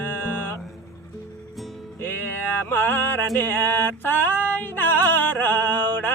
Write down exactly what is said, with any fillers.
Maraneta